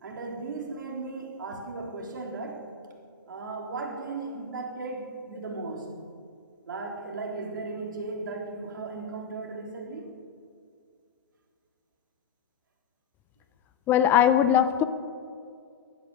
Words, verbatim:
And uh, this made me ask you a question that uh, what change impacted you the most? Like, like is there any change that you have encountered recently? Well, I would love to